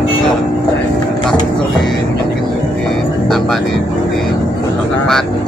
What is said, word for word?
takut di tambah di di tempat